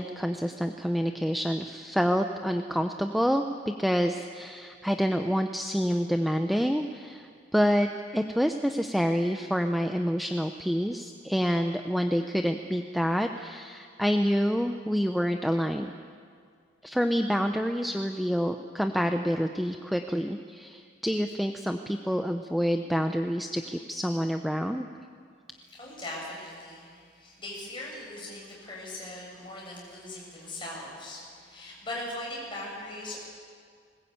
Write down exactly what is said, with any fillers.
consistent communication felt uncomfortable because I didn't want to seem demanding, but it was necessary for my emotional peace. And when they couldn't meet that, I knew we weren't aligned. For me, boundaries reveal compatibility quickly. Do you think some people avoid boundaries to keep someone around? Oh, definitely. They fear losing the person more than losing themselves. But avoiding boundaries